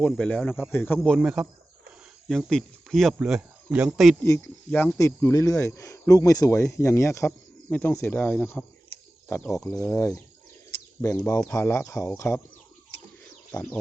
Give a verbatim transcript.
พ่นไปแล้วนะครับเห็นข้างบนไหมครับยังติดเพียบเลยยังติดอีกยังติดอยู่เรื่อยๆลูกไม่สวยอย่างเงี้ยครับไม่ต้องเสียดายนะครับตัดออกเลยแบ่งเบาภาระเขาครับตัดออก